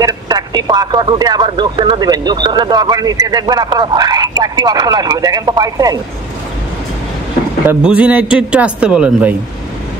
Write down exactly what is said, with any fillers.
চারটি পাসওয়ার্ড উঠে আবার যোগচিহ্ন দিবেন। যোগচিহ্ন দেওয়ার পর নিচে দেখবেন আপনার চারটি অপশন আসবে, দেখেন তো পাইছেন? বুঝি নাই, একটু একটু আসতে বলেন ভাই।